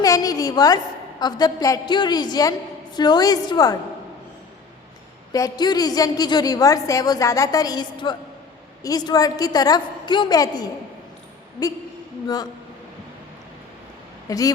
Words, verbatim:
Many rivers of the plateau region flow eastward. Plateau region की जो reverse है वो ज़्यादातर ईस्ट ईस्टवर्ड की तरफ क्यों बहती है?